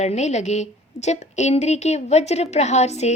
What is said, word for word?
करने लगे जब इंद्री के वज्र प्रहार से